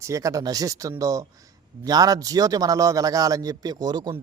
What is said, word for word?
చీకటి నశిస్తుందో జ్ఞానజ్యోతి మనలో వెలగాలని చెప్పి కోరుకుంటూ